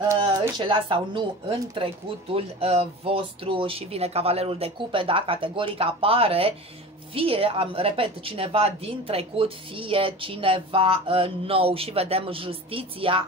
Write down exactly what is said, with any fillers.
uh, înșelați sau nu în trecutul uh, vostru și vine cavalerul de cupe, da, categoric apare, fie, am, repet, cineva din trecut, fie cineva uh, nou și vedem justiția